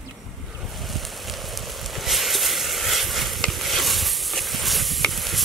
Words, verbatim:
(no speech)